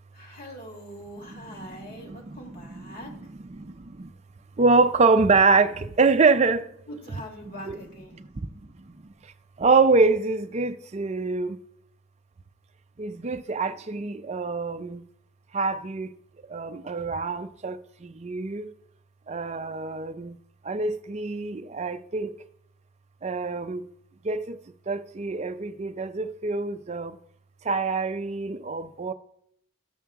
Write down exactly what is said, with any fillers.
Hello, hi, welcome back. Welcome back. Good to have you back again. Always it's good to it's good to actually um have you um around, talk to you. Um honestly, I think um getting to talk to you every day doesn't feel um tiring or boring.